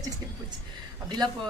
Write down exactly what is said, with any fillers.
அப்படிலாம்